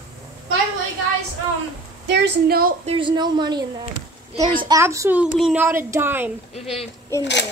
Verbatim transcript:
By the way, guys, um, there's no, there's no money in that. Yeah. There's absolutely not a dime mm-hmm. in there.